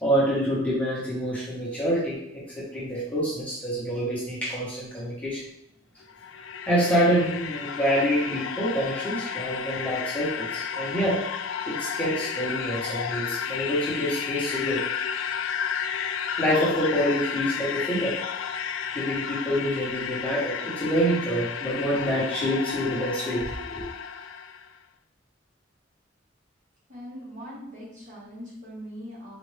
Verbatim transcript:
Adulthood demands emotional maturity. Accepting that closeness doesn't always need constant communication. I've started valuing deeper connections rather than large circles. And yeah, it gets lonely on some days, but it also gives space to grow. Life of the college feels like a filter, giving people who genuinely matter. It's a learning curve, but one that shapes you in the best way. And one big challenge for me